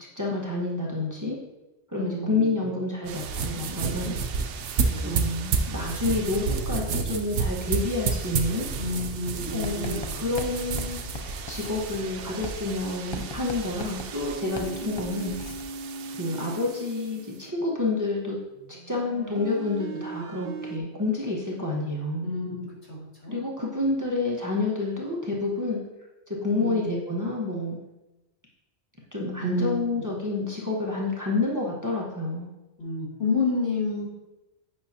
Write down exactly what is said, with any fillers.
직장을 다닌다든지 그러면 이제 국민연금 잘 받으면서 음, 나중에 노후까지 좀 잘 대비할 수 있는 어, 그런 직업을 가졌으면 하는 거랑 또 제가 느낀 거는 그 아버지 친구분들도 직장 동료분들도 다 그렇게 공직에 있을 거 아니에요. 음 그쵸, 그쵸. 그리고 그분들의 자녀들도 대부분 이제 공무원이 되거나 뭐 좀 안정적인 직업을 많이 갖는 것 같더라고요. 음 부모님